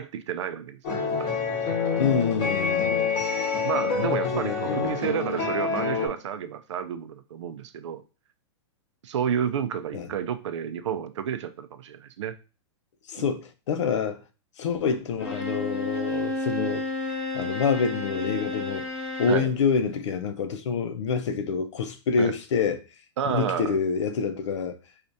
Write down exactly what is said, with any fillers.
ってきてないわけですね。うんまあでもやっぱり国民性だからそれは周りの人が騒げば騒ぐものだと思うんですけど、そういう文化が一回どっかで日本は途切れちゃったのかもしれないですね。そうだからそうは言ってもあのそのあのマーベルの映画でも応援上映の時はなんか私も見ましたけどコスプレをして見に来てるやつらとか